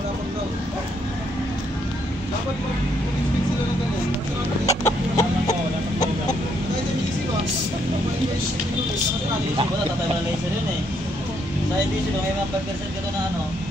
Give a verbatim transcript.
Dapat mag-expect sila ng ganyan. Kahit ang easy ba? Wala, tatay mo na laser yun eh. Sa edisyon, may mga pag-percent ka na ano.